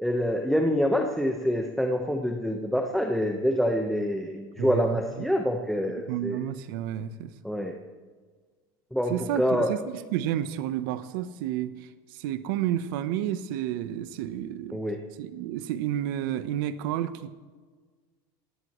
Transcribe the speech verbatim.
Et le- Yamin Yamal, c'est c'est- c'est un enfant de, de, de Barça. Il est- déjà, il, est- il joue à la Mhm. Masia, donc euh, Ouais, c'est. ouais, c'est ouais, c'est ça. Ouais. Bon, en C'est tout ça, que- c'est ça cas, ce que j'aime sur le Barça, c'est, c'est comme une famille, c'est, c'est, oui. c'est c'est une, euh, une école qui